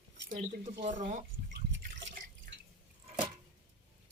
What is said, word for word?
எடுத்து எடுத்து போடுறோம்.